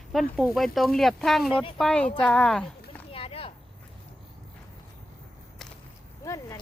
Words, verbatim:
เพิ่นปลูกไว้ตรงเรียบทางรถไฟจ้าเงินนั่น